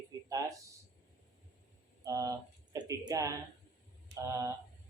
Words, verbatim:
aktivitas uh, ketika uh,